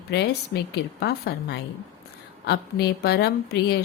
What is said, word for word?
Press में कृपा फरमाई। अपने परम प्रिय